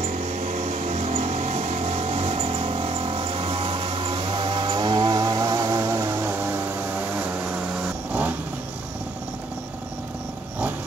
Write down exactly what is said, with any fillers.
(no speech)